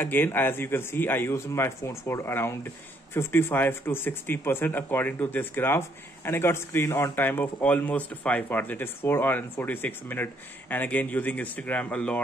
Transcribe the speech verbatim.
again, as you can see, I used my phone for around fifty-five to sixty percent according to this graph, and I got screen on time of almost five hours. It is four hours and forty-six minutes, and again using Instagram a lot.